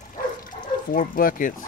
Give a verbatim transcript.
Four buckets.